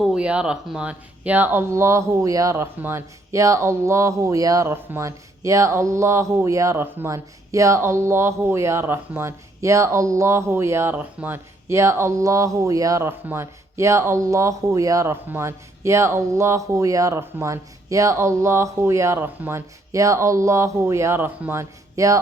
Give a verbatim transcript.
يا رحمن يا الله يا رحمن يا الله يا رحمن يا الله يا رحمن يا الله يا رحمن يا الله يا رحمن يا الله يا رحمن يا الله يا رحمن يا الله يا رحمن يا الله يا رحمن يا الله يا رحمن يا